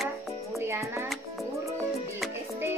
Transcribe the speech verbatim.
Mulyana, guru di S D